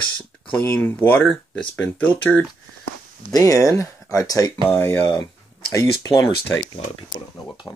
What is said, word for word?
clean water that's been filtered. Then I take my, uh, I use plumber's tape. A lot of people don't know what plumber's